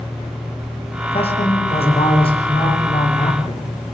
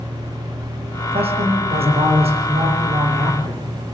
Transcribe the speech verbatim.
Custom was announced not long after.